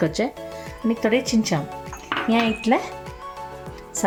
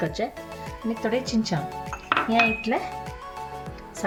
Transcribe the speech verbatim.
कच्चे आणि थोडे चिंचां हें इतलें